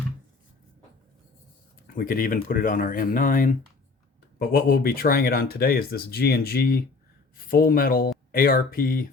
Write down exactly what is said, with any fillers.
We could even put it on our M nine. But what we'll be trying it on today is this G and G Full Metal A R P